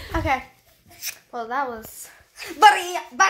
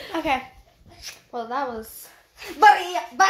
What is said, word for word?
Okay. Well, that was...